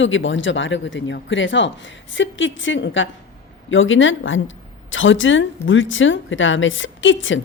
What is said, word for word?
쪽이 먼저 마르거든요. 그래서 습기층, 그러니까 여기는 완 젖은 물층, 그 다음에 습기층,